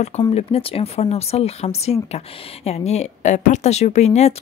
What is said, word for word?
لكم البنات اون فوا نوصل لخمسين كا، يعني بارطاجيو بيناتكم